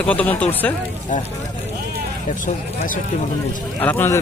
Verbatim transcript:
কত মতো উঠছে? একশো পঁয়ষট্টি মতন বলছে। আর আপনাদের